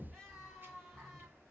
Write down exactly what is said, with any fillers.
(no speech)